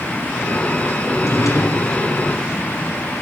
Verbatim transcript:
(no speech)